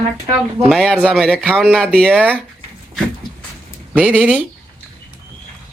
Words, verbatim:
আমার টক মায়ার জামাইরে খাওন না দিয়ে দেই দেই দেই